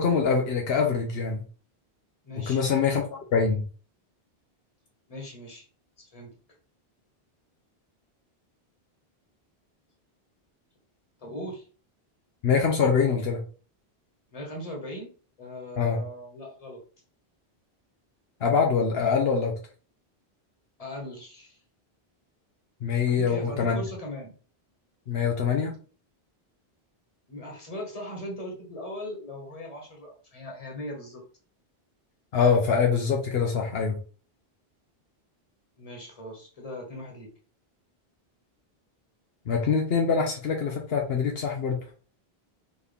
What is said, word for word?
رقم الأف- يعني كافريج يعني. ممكن ماشي. مثلا مية وخمسة وأربعين. ماشي ماشي فهمتك. طب قول. مية وخمسة وأربعين قلت لك. مية وخمسة وأربعين. اه. آه لا غلط. أبعد ولا أقل ولا أكتر؟ أقل. مية فاضل فاضل فرصة وتمانية. كمان. مية وتمانية. هحسبها لك صح عشان انت قلت في الأول لو هي ب عشرة فهي هي مية بالظبط. اه فأي بالظبط كده صح أيوه. ماشي خلاص كده اتنين واحد ليك. ما اتنين اتنين بقى، أنا حسبت لك اللي فات بتاعت مدريد صح برضه.